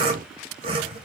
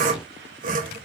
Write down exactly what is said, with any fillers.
(no speech)